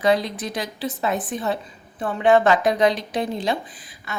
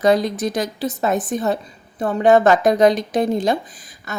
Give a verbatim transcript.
Garlic যেটা একটু spicy হয়, তো আমরা বাটার গার্লিকটাই নিলাম।